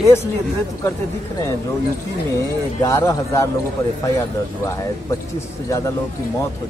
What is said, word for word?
Case नेतृत्व करते दिख रहे हैं। जो यूपी में ग्यारह हजार लोगों पर एफ आई आर दर्ज हुआ है, पच्चीस से ज्यादा लोगों की मौत हो